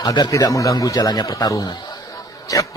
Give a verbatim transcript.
agar tidak mengganggu jalannya pertarungan. Cepat!